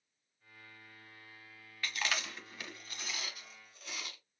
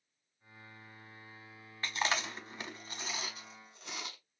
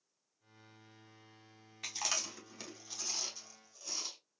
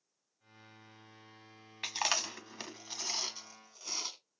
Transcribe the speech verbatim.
(no speech)